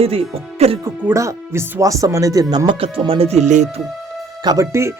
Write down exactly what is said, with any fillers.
ఇది ఒక్కరికి కూడా విశ్వాసం అనేది, నమ్మకత్వం అనేది లేదు. కాబట్టి